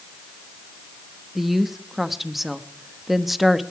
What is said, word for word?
The youth crossed himself, then started.